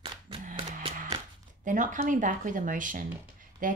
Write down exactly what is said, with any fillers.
They're not coming back with emotion. They're